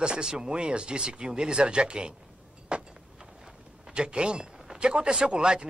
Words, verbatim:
das testemunhas disse que um deles era Jack Kane. Jack Kane? O que aconteceu com o Lightning?